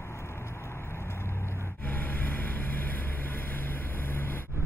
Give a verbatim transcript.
(no speech)